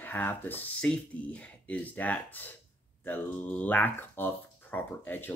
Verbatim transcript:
have the safety is that the lack of proper edge